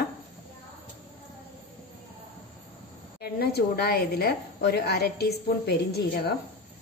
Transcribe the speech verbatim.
എണ്ണ ചൂടായതിൽ ഒരു അര ടീസ്പൂൺ പെരിഞ്ജീരകം,